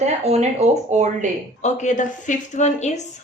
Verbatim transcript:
the on and off all day. Okay, the fifth one is